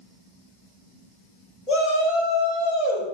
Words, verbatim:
(no speech)